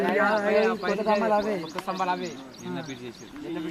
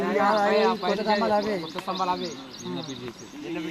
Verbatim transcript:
కొత్త స్తంభాలు అవే